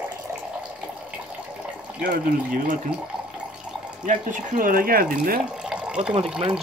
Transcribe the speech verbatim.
Gördüğünüz gibi bakın. Yaklaşık şuralara geldiğinde otomatikman